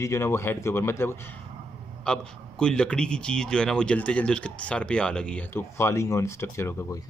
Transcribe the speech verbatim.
जो है ना वो हेड के ऊपर, मतलब अब कोई लकड़ी की चीज़ जो है ना वो जलते जलते उसके सर पे आ लगी है तो फॉलिंग ऑन स्ट्रक्चर होगा कोई सा।